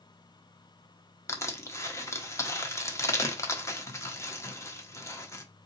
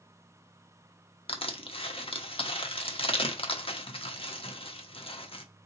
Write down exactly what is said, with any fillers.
(no speech)